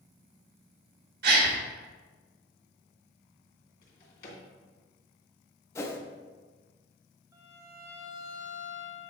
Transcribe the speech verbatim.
(no speech)